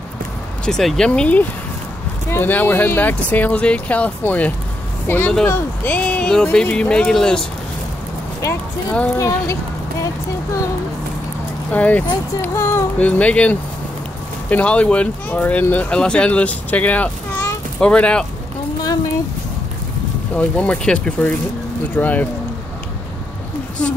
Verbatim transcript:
She said yummy. yummy. And now we're heading back to San Jose, California. San where little, Jose, little baby Megan lives. Back to Cali, back to home. Alright. Back to home. This is Megan in Hollywood or in uh, Los Angeles. Check it out. Hi. Over and out. Oh, mommy. Oh, one more kiss before the drive.